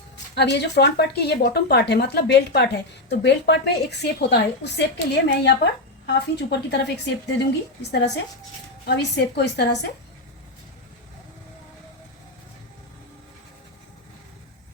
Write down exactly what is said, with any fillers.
अब ये जो फ्रंट पार्ट की ये बॉटम पार्ट है, मतलब बेल्ट पार्ट है, तो बेल्ट पार्ट में एक शेप होता है, उस शेप के लिए मैं यहाँ पर हाफ इंच ऊपर की तरफ एक शेप दे दूंगी इस तरह से। अब इस शेप को इस तरह से